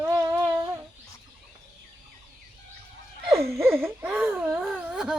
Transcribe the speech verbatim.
(no speech)